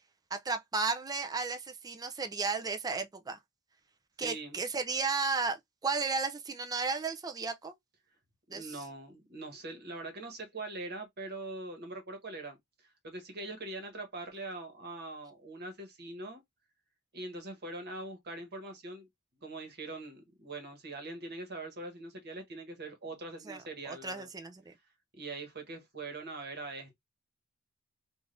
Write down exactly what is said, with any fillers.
atraparle al asesino serial de esa época. Que, sí. que sería... ¿Cuál era el asesino? ¿No era el del Zodíaco? De... No, no sé. La verdad que no sé cuál era, pero no me recuerdo cuál era. Lo que sí que ellos querían atraparle a, a un asesino y entonces fueron a buscar información. Como dijeron, bueno, si alguien tiene que saber sobre asesinos seriales, tiene que ser otro asesino o sea, serial. Otro ¿no? asesino serial. Y ahí fue que fueron a ver a este.